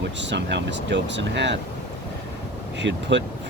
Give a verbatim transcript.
which somehow Miss Dobson had. She had put